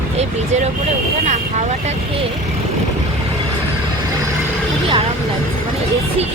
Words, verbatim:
এই ব্রিজের ওপরে উঠে না হাওয়াটা খেয়ে খুবই আরাম লাগছে, মানে এসি